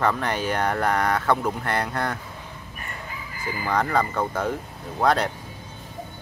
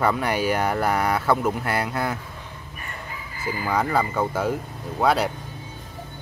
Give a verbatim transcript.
Phẩm này là không đụng hàng ha, sừng mãnh làm cầu tử quá đẹp.